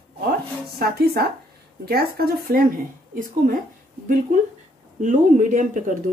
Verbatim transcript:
और साथ ही साथ गैस का जो फ्लेम है इसको मैं बिल्कुल लो मीडियम पे कर दूंगी।